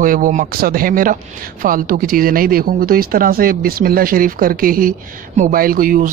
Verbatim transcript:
वो मकसद है मेरा, फालतू की चीज़ें नहीं देखूँगी। तो इस तरह से बिस्मिल्लाह शरीफ करके ही मोबाइल को यूज़